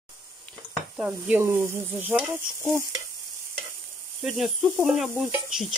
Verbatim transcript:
Так, делаю уже зажарочку. Сегодня суп у меня будет с чичи.